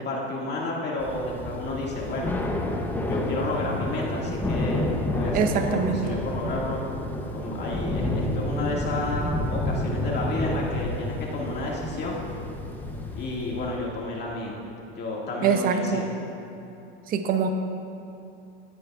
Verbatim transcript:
parte humana, pero después uno dice, bueno, yo quiero lograr mi meta, así que... Exactamente. Ahí, esto es una de esas ocasiones de la vida en la que tienes que tomar una decisión y, bueno, yo tomé la mía. Yo también. Exacto. Sí, como...